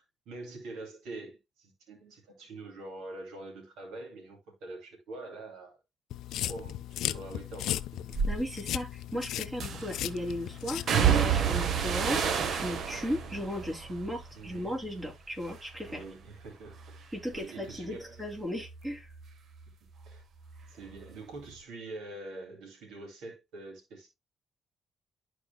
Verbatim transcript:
Même si t'es resté, si t'es- si t'as tenu genre la journée de travail, mais une fois que t'arrives chez toi, là, oh, tu devras huit heures. Bah oui, c'est ça. Moi, je préfère du coup y aller le soir. Je me tue, je rentre, je suis morte, je Mhm. mange et je dors, tu vois. Je préfère. Oui. Plutôt qu'être Et tu fatiguée suis, toute la journée. c'est bien. Du coup, tu suis, euh, tu suis des recettes euh, spéciales.